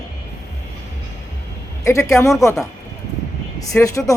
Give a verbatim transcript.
এটা কেমন কথা? শ্রেষ্ঠ তো